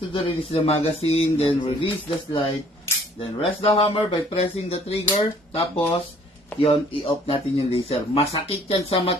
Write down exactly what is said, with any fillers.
To release the magazine, then release the slide, then rest the hammer by pressing the trigger, tapos yon i-off natin yung laser. Masakit yan sa mata.